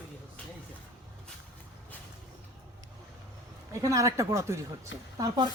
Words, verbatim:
এখানে আরেকটা গোড়া তৈরি হচ্ছে। তারপর